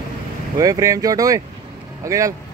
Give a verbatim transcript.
ओए फ्रेम चोट ओए आगे चल।